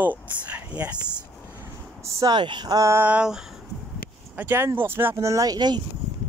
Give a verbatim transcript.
Yes. So, uh, again, what's been happening lately?